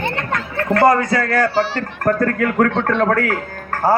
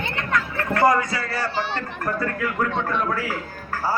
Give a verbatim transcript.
கும்பாபிஷேக பத்திரிகையில் குறிப்பிட்டுள்ளபடி